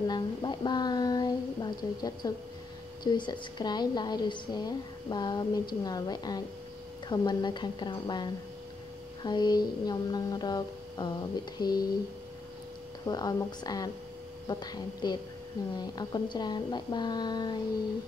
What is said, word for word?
bye bye bao chơi chất sức chui subscribe like được share bao mình chừng nào với ai comment ở khang cao bàn hay nhom năng rơ ở vị thi thôi oi mộc sạch và thèm tiệt này ở con trai bye bye.